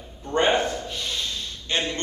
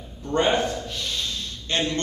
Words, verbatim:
breath and